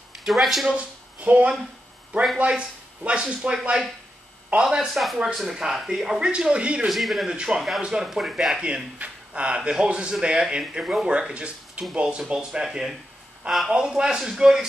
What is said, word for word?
Directionals, horn, brake lights, license plate light, all that stuff works in the car. The original heater is even in the trunk. I was going to put it back in. Uh, the hoses are there, and it will work. It's just two bolts and bolts back in. Uh, all the glass is good.